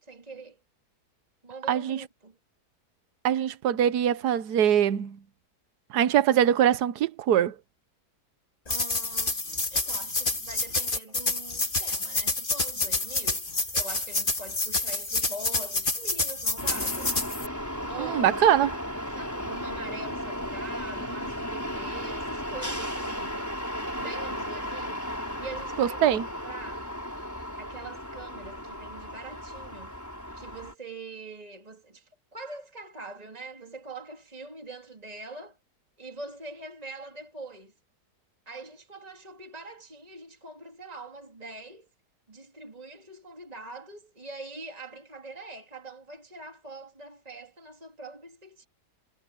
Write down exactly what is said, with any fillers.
sem querer. Manda A no gente, grupo. a gente poderia fazer. A gente vai fazer a decoração que cor? Ahn, então, acho que vai depender do tema, né? Se for anos dois mil, eu acho que a gente pode puxar aí pro rosa, tipo meninas malvadas. Hum, Ahn, bacana. sabe, um amarelo saturado, um azul bebê, essas coisas assim, bem anos dois mil. E a gente podia Gostei. comprar aquelas câmeras que vende baratinho, que você, você, tipo, quase descartável, né? Você coloca filme dentro dela e você revela depois. Aí a gente encontra na Shopee baratinho, a gente compra, sei lá, umas dez, distribui entre os convidados, e aí a brincadeira é, cada um vai tirar foto da festa na sua própria perspectiva.